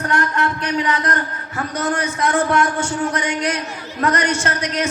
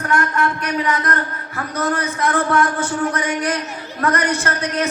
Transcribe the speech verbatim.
लाख आपके मिलाकर हम दोनों इस कारोबार को शुरू करेंगे, मगर इस शर्त के